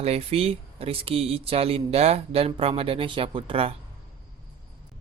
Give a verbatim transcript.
Levi, Rizky Ica Linda, dan Pramadana Syaputra.